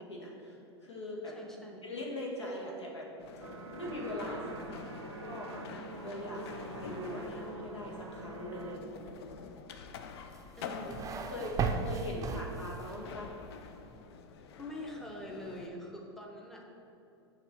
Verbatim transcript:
บินอ่ะคือแบบเป็นลิ้นในใจแต่แบบไม่มีเวลาก็เลยอยากให้ดูให้ได้สักครั้งหนึ่งเคยเคยเห็นผ่านตาเขาปะไม่เคยเลยคือตอนนั้นอ่ะ